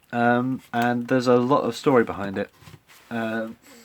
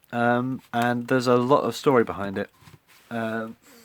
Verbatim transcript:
um, and there's a lot of story behind it. Um,